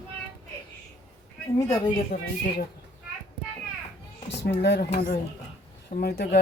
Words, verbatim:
এমনি দাঁড়িয়ে যেতে হবে। বিসমিল্লাহির রহমানির রহিম। সম্মানিত